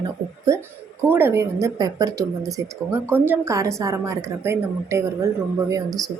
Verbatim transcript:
உப்பு, கூடவே வந்து பெப்பர் தூள் வந்து சேர்த்துக்கோங்க. கொஞ்சம் காரசாரமாக இருக்கிறப்ப இந்த முட்டை வறுவல் ரொம்பவே வந்து சூப்பர்